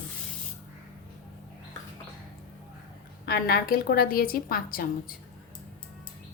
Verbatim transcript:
আর নারকেল কোড়া দিয়েছি পাঁচ চামচ।